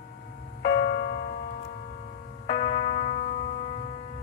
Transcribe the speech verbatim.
(no speech)